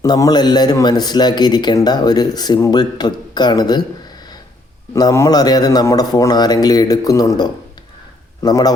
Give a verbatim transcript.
നമ്മളെല്ലാവരും മനസ്സിലാക്കിയിരിക്കേണ്ട ഒരു സിമ്പിൾ ട്രിക്കാണിത്. നമ്മളറിയാതെ നമ്മുടെ ഫോൺ ആരെങ്കിലും എടുക്കുന്നുണ്ടോ? നമ്മുടെ